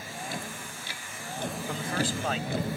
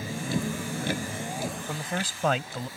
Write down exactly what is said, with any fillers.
From the first bike,